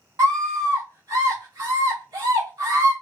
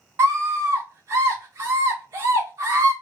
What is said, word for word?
(no speech)